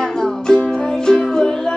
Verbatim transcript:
Hello.